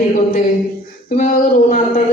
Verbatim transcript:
हे करते तुम्ही रोना आता